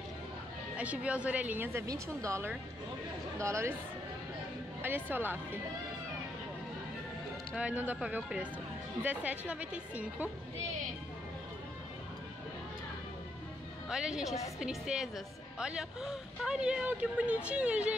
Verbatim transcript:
A gente viu as orelhinhas, é vinte e um dólares. Dólares. Olha esse Olaf. Ai, não dá pra ver o preço. dezessete e noventa e cinco. Olha, gente, essas princesas. Olha, Ariel, que bonitinha, gente.